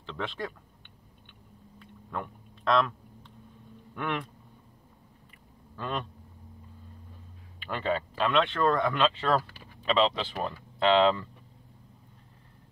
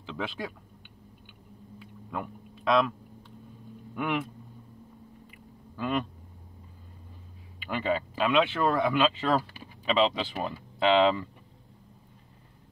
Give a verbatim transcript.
the biscuit. No. Um. Mm. Mm. Okay. I'm not sure. I'm not sure about this one. Um.